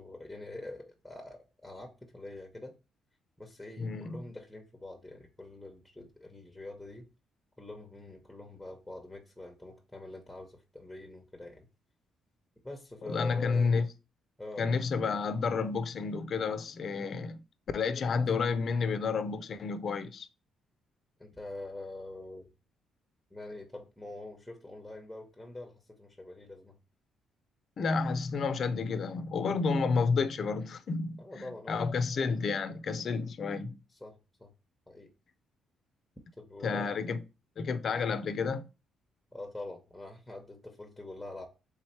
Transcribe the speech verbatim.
يعني آه، ألعاب قتالية كده، بس إيه كلهم مم. داخلين في بعض، يعني كل الر- الرياضة دي كلهم كلهم بقى في بعض ميكس بقى، أنت ممكن تعمل اللي أنت عاوزه في التمرين وكده يعني. بس ف والله أنا كان نفسي كان اه نفسي بقى أتدرب بوكسنج وكده، بس إيه ما لقيتش حد قريب مني بيدرب بوكسنج كويس. أنت يعني، طب ما هو شفت أونلاين بقى والكلام ده، ولا حسيته مش هيبقى ليه لازمة؟ لا، حسيت إن هو مش قد كده، وبرضه ما ما فضيتش برضه. اه طبعا أو اه. كسلت يعني كسلت شوية. صح صح، حقيقي. طب أنت و- ركبت ركبت عجلة قبل كده؟ اه طبعا، أنا عدت طفولتي كلها ألعب.